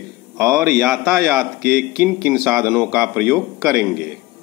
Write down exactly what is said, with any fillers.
और यातायात के किन किन साधनों का प्रयोग करेंगे।